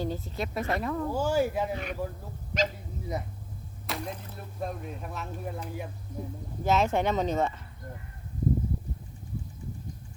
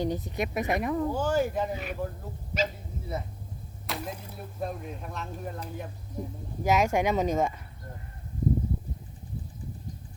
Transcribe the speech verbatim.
นี่สิเก็บไปใส่เนาะโอ้ยถ้าได้บนลุกได้ดินนี่แหละเห็นได้ดินลุกเท่าเลยทางหลังเพื่อนหลังเยี่ยมย้ายใส่น้ำมันนี่วะ